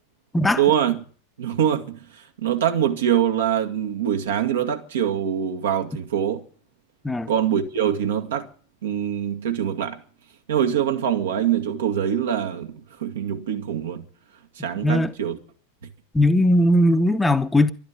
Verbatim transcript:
Tắc. Đúng rồi, đúng rồi. Nó tắc một chiều là buổi sáng thì nó tắc chiều vào thành phố, À, còn buổi chiều thì nó tắc ừm, theo chiều ngược lại. Nhưng hồi xưa văn phòng của anh là chỗ Cầu Giấy là nhục kinh khủng luôn, sáng tắc nó, chiều. những lúc nào mà cuối